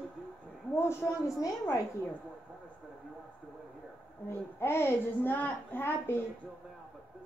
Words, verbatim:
world's strongest man right here. I mean, Edge is not happy